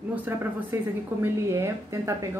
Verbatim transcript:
mostrar pra vocês aqui como ele é, tentar pegar